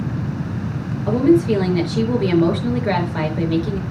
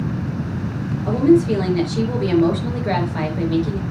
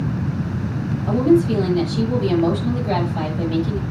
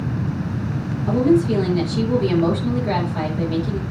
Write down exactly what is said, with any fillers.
A woman's feeling that she will be emotionally gratified by making